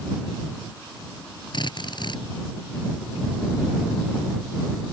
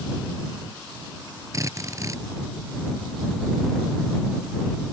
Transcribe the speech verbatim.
(no speech)